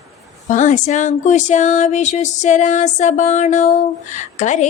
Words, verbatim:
പാശാങ്കുശാവിഷുശ്ചരാസബാണൗ കരേ